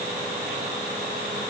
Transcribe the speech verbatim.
(no speech)